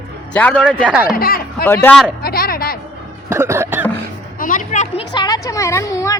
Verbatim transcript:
ચાર દોડે ચાર અઢાર અઢાર અઢાર અમારી પ્રાથમિક શાળા છે મહેરાન મુવાડ